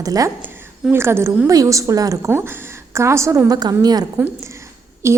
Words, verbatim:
அதில் உங்களுக்கு அது ரொம்ப யூஸ்ஃபுல்லாக இருக்கும். காசும் ரொம்ப கம்மியாக இருக்கும்.